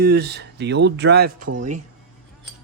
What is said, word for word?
Use the old drive pulley